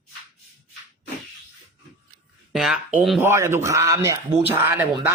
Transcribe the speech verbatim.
เนี่ยองค์พ่อจตุคามเนี่ยบูชาเนี่ยผมได้